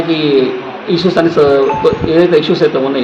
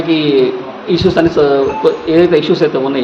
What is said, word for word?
ఈ ఇష్యూస్ అని ఏ ఇష్యూస్ అయితే ఉన్నాయి